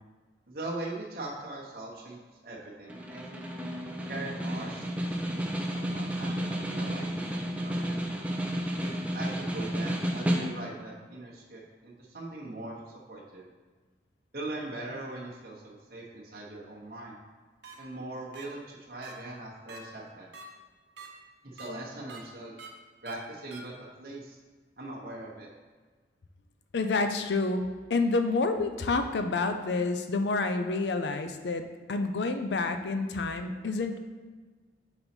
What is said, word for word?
The way we talk to ourselves changes everything. And Karen pause. I can go then as we write that inner script into something more supportive. You'll learn better when you feel so safe inside your own mind and more willing to try again after a setback. It's a lesson I'm still practicing, but at least I'm aware of it. That's true. And the more we talk about this, the more I realize that I'm going back in time isn't